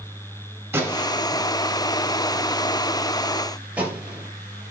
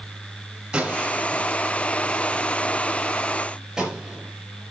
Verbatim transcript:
(no speech)